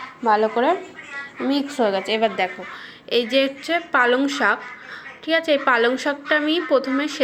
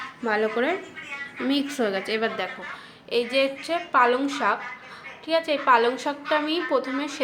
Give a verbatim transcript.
ভালো করে মিক্স হয়ে গেছে। এবার দেখো এই যে হচ্ছে পালং শাক, ঠিক আছে, এই পালং শাকটা আমি প্রথমে